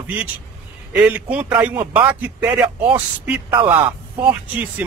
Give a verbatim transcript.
Ele contraiu uma bactéria hospitalar fortíssima.